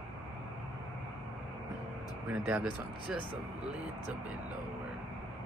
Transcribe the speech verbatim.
We're gonna dab this one just a little bit lower.